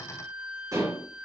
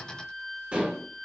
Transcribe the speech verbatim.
(no speech)